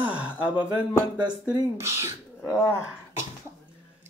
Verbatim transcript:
Aber wenn man das trinkt,